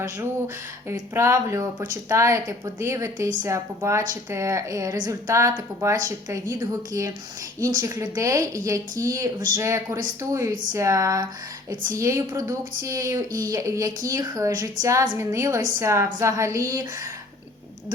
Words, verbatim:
Кажу, відправлю, почитаєте, подивитеся, побачите результати, побачите відгуки інших людей, які вже користуються цією продукцією і в яких життя змінилося взагалі